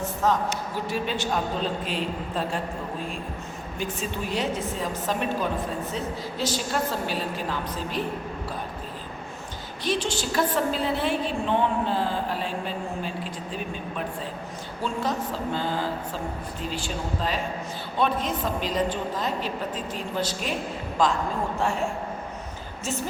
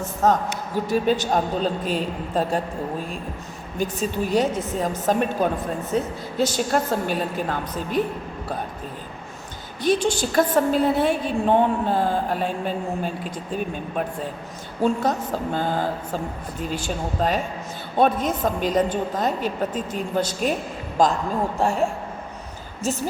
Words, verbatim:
संस्था गुड निरपेक्ष आंदोलन के अंतर्गत हुई विकसित हुई है, जिसे हम समिट कॉन्फ्रेंसेस या शिखर सम्मेलन के नाम से भी पुकारते हैं। ये जो शिखर सम्मेलन है ये नॉन अलाइनमेंट मूवमेंट के जितने भी मेंबर्स हैं उनका सम, सम अधिवेशन होता है, और ये सम्मेलन जो होता है ये प्रति तीन वर्ष के बाद में होता है, जिसमें